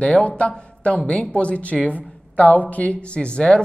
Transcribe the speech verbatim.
delta também positivo, tal que se zero